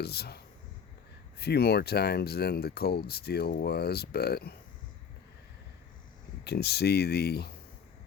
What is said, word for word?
a few more times than the cold steel was, but you can see the